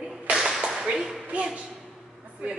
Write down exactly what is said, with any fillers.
Ready? Pinch.